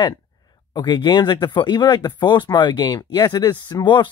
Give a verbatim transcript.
Okay, games like the, even like the first Mario game, yes, it is more